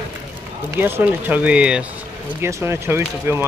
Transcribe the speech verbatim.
અગિયારસો ને છવ્વીસ અગિયારસો ને છવ્વીસ રૂપિયામાં